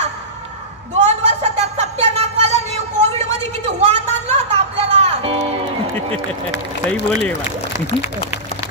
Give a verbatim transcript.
दोन वर्ष त्या चपट्या नाकवाल्याने कोविड मध्ये किती वाद आणला होता आपल्याला. सही बोली है.